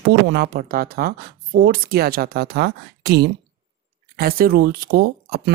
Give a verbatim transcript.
मजबूर होना पड़ता था, फोर्स किया जाता था कि ऐसे रूल्स को अपना